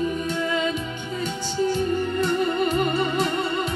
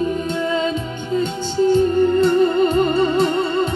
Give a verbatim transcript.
(no speech)